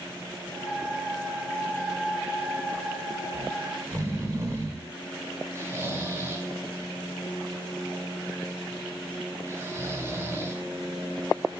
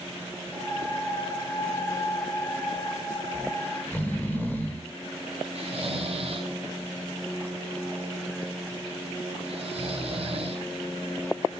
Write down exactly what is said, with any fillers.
(no speech)